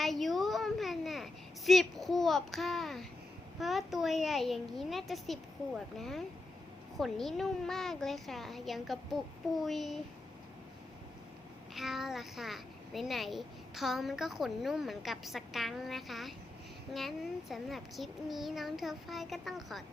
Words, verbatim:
อายุพันอ่ะสิบขวบค่ะเพราะตัวใหญ่อย่างนี้น่าจะสิบขวบนะขนนี่นุ่มมากเลยค่ะยังกระปุกปุยเอาล่ะค่ะไหนๆท้องมันก็ขนนุ่มเหมือนกับสกังค์นะคะงั้นสำหรับคลิปนี้น้องเทอร์ไฟก็ต้องขอ